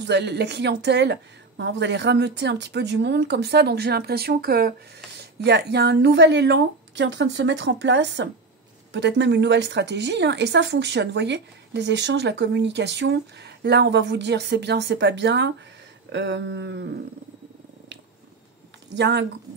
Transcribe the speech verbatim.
vous allez, la clientèle, hein, vous allez rameuter un petit peu du monde comme ça. Donc j'ai l'impression que il y a, y a un nouvel élan qui est en train de se mettre en place, peut-être même une nouvelle stratégie, hein, et ça fonctionne, vous voyez, les échanges, la communication. Là, on va vous dire c'est bien, c'est pas bien. Euh, y a un,